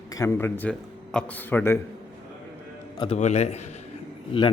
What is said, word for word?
Cambridge, Oxford, അതുപോലെ London